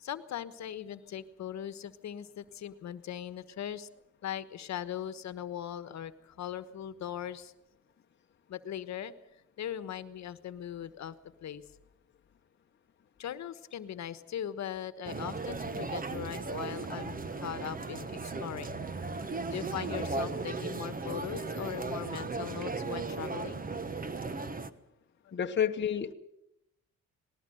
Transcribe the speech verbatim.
Sometimes I even take photos of things that seem mundane at first, like shadows on a wall or colorful doors, but later they remind me of the mood of the place. Journals can be nice too, but I often forget to write while I'm caught up in exploring. Do you find yourself taking more photos or more mental notes when traveling? Definitely,